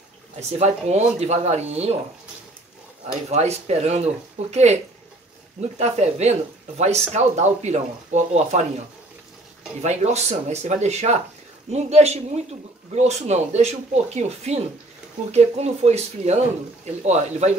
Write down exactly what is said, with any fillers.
Aí você vai pondo devagarinho, ó. Aí vai esperando, porque no que tá fervendo vai escaldar o pirão, ó, ou, ou a farinha, ó. E vai engrossando. Aí você vai deixar, não deixe muito grosso não, deixe um pouquinho fino, porque quando for esfriando, ele, ó, ele vai